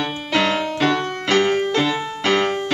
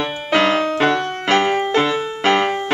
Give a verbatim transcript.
(no speech)